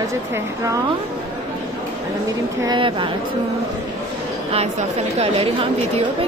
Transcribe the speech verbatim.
تهران الان میریم که براتون از داخل گالری هم ویدیو بگیریم.